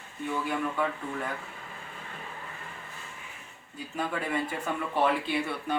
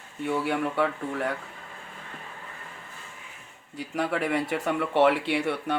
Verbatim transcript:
ये हो गया हम लोग का टू लाख। जितना का डिवेंचर्स हम लोग कॉल किए थे उतना